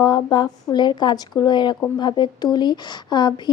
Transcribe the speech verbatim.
বা ফুলের কাজগুলো এরকমভাবে তুলি।